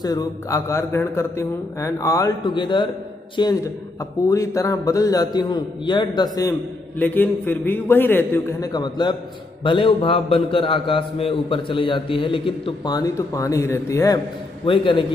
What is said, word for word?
से रूप आकार ग्रहण करती हूँ। एंड ऑल टुगेदर चेंज्ड, अब पूरी तरह बदल जाती हूँ। येट द सेम, लेकिन फिर भी वही रहती हूँ। कहने का मतलब भले वो भाप बनकर आकाश में ऊपर चली जाती है, लेकिन तो पानी तो पानी ही रहती है। वही कहने की